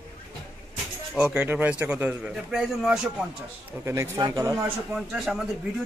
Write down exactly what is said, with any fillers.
ওকে, এটার প্রাইসটা কত আসবে? এটার প্রাইস নয়শো পঞ্চাশ। ওকে, নেক্সট ওয়ান কালার নয়শো পঞ্চাশ। আমাদের ভিডিও